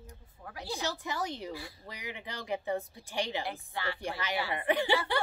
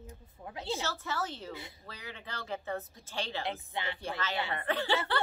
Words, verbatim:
Here before, but you know. She'll tell you where to go get those potatoes exactly, if you hire yes. her.